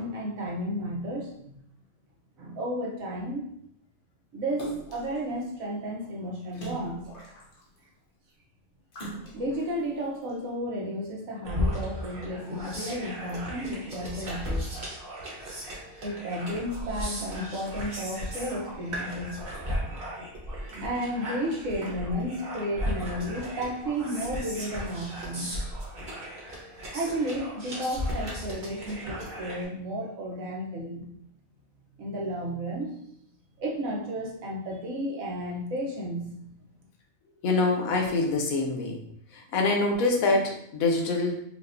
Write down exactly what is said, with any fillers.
and timing matters. Over time, this awareness strengthens emotional bonds. Digital detox also reduces the habit of replacing real information with virtual updates. It uh, brings back the importance of shared experiences. And these shared moments create memories that feel more vivid and lasting. I believe detox helps relationships grow more organically. In the long run, it nurtures empathy and patience. You know, I feel the same way. And I notice that digital